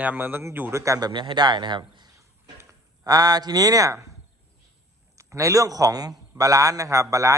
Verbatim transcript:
นะครับมันต้องอยู่ด้วยกันแบบนี้ให้ได้นะครับอ่าทีนี้เนี่ยในเรื่องของบาลานซ์นะครับบาลานซ์